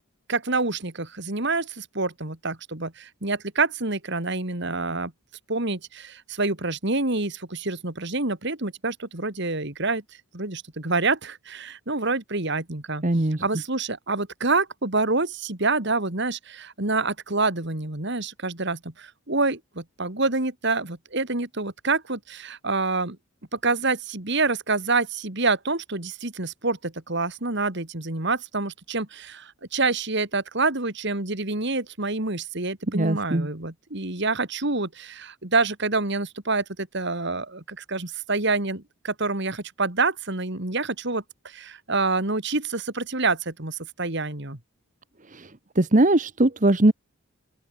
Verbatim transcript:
Как в наушниках, занимаешься спортом вот так, чтобы не отвлекаться на экран, а именно вспомнить свои упражнения и сфокусироваться на упражнении, но при этом у тебя что-то вроде играет, вроде что-то говорят, ну, вроде приятненько. А вот Конечно. слушай, а вот как побороть себя, да, вот знаешь, на откладывание? Вот знаешь, каждый раз там: "Ой, вот погода не та, вот это не то". Вот как вот, а, показать себе, рассказать себе о том, что действительно спорт- это классно, надо этим заниматься, потому что чем чаще я это откладываю, чем деревенеют мои мышцы. Я это Ясно. понимаю. Вот. И я хочу вот, даже когда у меня наступает вот это, э, как скажем, состояние, которому я хочу поддаться, но н я хочу вот, а, научиться сопротивляться этому состоянию. Ты знаешь, тут важны